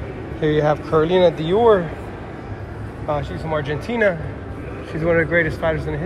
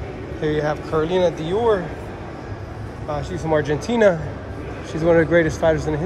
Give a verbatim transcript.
Here you have Carolina Dior. Uh, she's from Argentina. She's one of the greatest fighters in history.